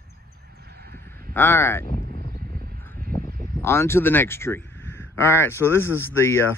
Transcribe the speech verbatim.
All right, on to the next tree. All right, so this is the uh,